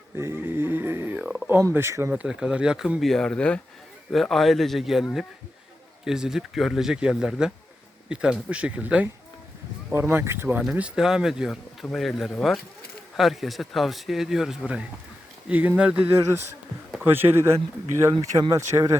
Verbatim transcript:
on beş kilometre kadar yakın bir yerde ve ailece gelinip gezilip görülecek yerlerde bir tane. Bu şekilde orman kütüphanemiz devam ediyor. Oturma yerleri var. Herkese tavsiye ediyoruz burayı. İyi günler diliyoruz. Kocaeli'den güzel, mükemmel çevre